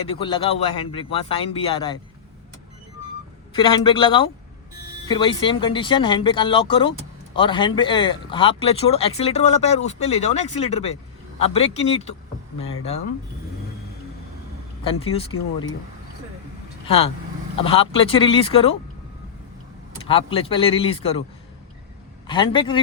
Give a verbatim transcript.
देखो लगा हुआ है हैंड ब्रेक, वहाँ साइन भी आ रहा है। फिर हैंड ब्रेक लगाओ, फिर वही same condition, hand brake unlock करो और हैंड ब्रेक हाफ क्लच छोड़ो, एक्सीलेटर वाला पैर उस पे ले जाओ ना, एक्सीलेटर पे। अब ब्रेक की नीड तो मैडम कंफ्यूज क्यों हो रही हो? हाँ, अब हाफ क्लच रिलीज करो, हाफ क्लच पहले रिलीज करो, हैंड ब्रेक